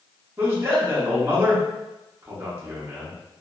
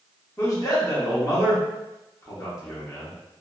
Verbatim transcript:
"Who's dead then, old mother?" called out the young man.